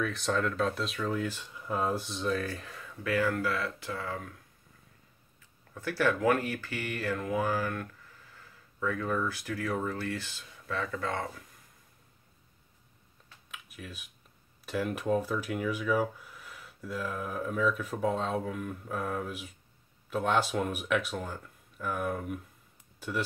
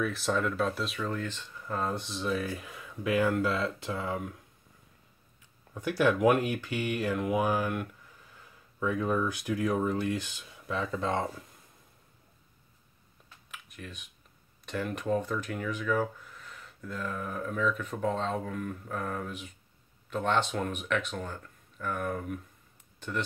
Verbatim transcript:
Very excited about this release. Uh, this is a band that um, I think they had one E P and one regular studio release back about, geez, ten, twelve, thirteen years ago. The American Football album uh, was the last one was excellent. Um,